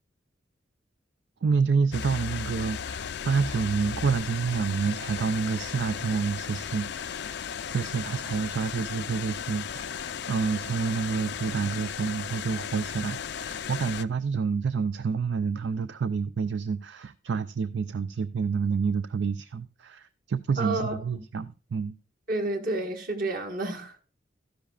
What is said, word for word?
后面就一直到了那个八九年，过了整整两年才到那个四大天王实施，就是他才抓住机会，就是嗯成为那个主打歌手，然后就火起来。我感觉吧，这种这种成功的人，他们都特别会，就是抓机会、找机会的那个能力都特别强，就不仅是能嗯，力强，嗯。对对对，是这样的。